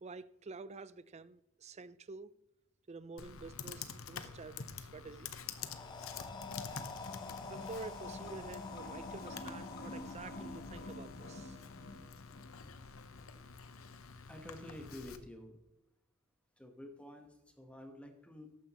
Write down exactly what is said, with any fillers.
why cloud has become central to the modern business you know, stra- strategy. Before I proceed ahead, I'd like to understand what exactly you think about this. I totally agree with you. The viewpoints. So I would like to